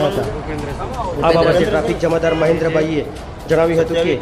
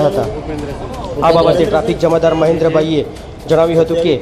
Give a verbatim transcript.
હતા। આ બાબતે ટ્રાફિક જમાદાર મહેન્દ્રભાઈએ જણાવ્યું હતું કે